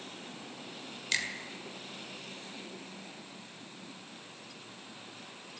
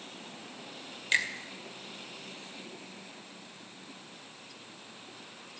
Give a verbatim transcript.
(no speech)